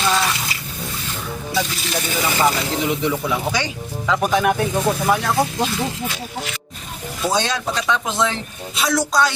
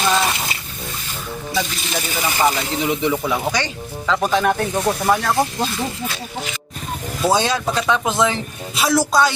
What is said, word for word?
uh, nagbibila dito ng palay. Ginulod-dulo ko lang. Okay? Tara puntahan natin. Go, go. Samahan niyo ako. Go, go, go, go. O ayan, pagkatapos ng halukay